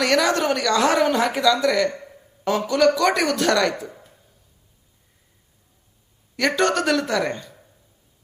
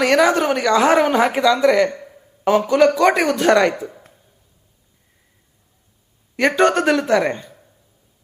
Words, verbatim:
ಏನಾದರೂ ಅವನಿಗೆ ಆಹಾರವನ್ನು ಹಾಕಿದ ಅಂದರೆ ಅವನ ಕುಲಕೋಟಿ ಉದ್ಧಾರ ಆಯಿತು. ಎಷ್ಟೊತ್ತು ನಿಲ್ಲುತ್ತಾರೆ.